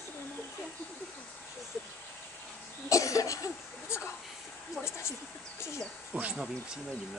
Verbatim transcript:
Let's go. Už s novým příjmením,